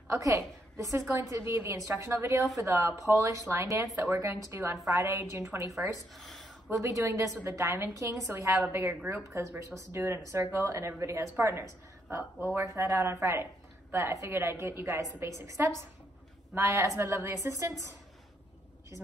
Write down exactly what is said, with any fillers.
Okay, this is going to be the instructional video for the Polish line dance that we're going to do on Friday, June twenty-first. We'll be doing this with the Diamond King, so we have a bigger group because we're supposed to do it in a circle and everybody has partners. Well, we'll work that out on Friday. But I figured I'd get you guys the basic steps. Maya is my lovely assistant.